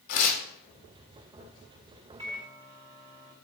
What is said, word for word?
(no speech)